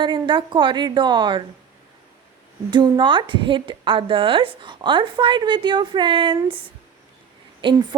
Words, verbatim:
in the corridor. Do not hit others or fight with your friends. Inform